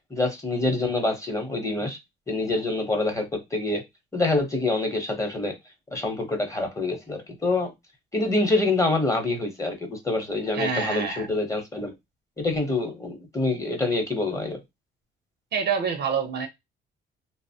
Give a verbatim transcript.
Just নিজের জন্য বাঁচছিলাম ওই দুই মাস, যে নিজের জন্য পড়ালেখা করতে গিয়ে তো দেখা যাচ্ছে কি অনেকের সাথে আসলে সম্পর্কটা খারাপ হয়ে গেছিল আর কি। তো কিন্তু দিন শেষে কিন্তু আমার লাভই হয়েছে আর কি, বুঝতে পারছো? এই যে আমি একটা ভালো হ্যাঁ, বিশ্ববিদ্যালয়ে চান্স পেলাম, এটা কিন্তু উম, তুমি এটা নিয়ে কি বলবো? এটা বেশ ভালো মানে